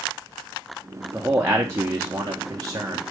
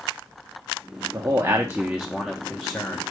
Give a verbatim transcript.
The whole attitude is one of concern.